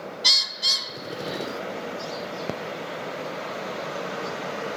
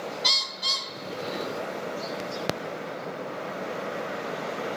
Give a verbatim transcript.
(no speech)